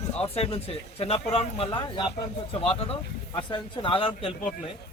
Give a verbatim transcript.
Out side నుంచి చిన్నపురం మళ్ళీ యాపరం నుంచి వచ్చే వాటర్ అటు సైడ్ నుంచి నాగారంకి వెళ్ళిపోతున్నాయి.